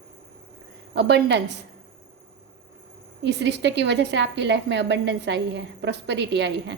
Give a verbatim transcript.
Abundance, इस रिश्ते की वजह से आपकी लाइफ में अबंडेंस आई है, प्रॉस्पेरिटी आई है।